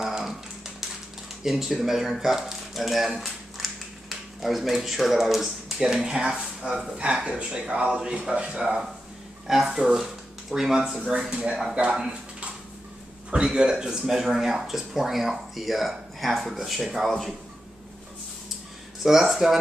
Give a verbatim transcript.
um, into the measuring cup, and then I was making sure that I was getting half of the packet of Shakeology, but uh, after three months of drinking it, I've gotten pretty good at just measuring out, just pouring out the uh, half of the Shakeology. So that's done.